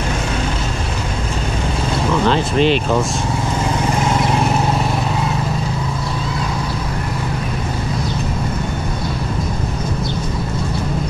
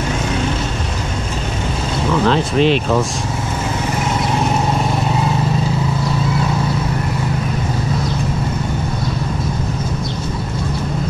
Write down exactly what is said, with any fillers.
Oh, nice vehicles.